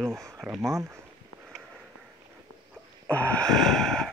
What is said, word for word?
Роман.